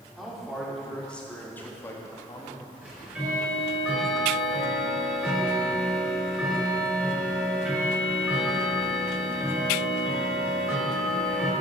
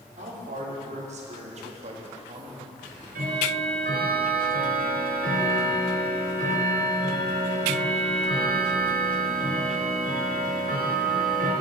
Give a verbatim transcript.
How far did your experience with like come?